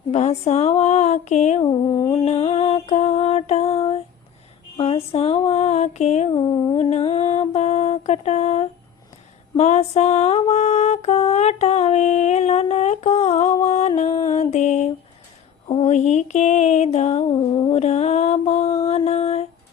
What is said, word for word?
बसवा केहू ना कटावे, बसवा केहू ना बकटावे, बसवा कटावेलन कवन देव, ओही के दौरा बनाए,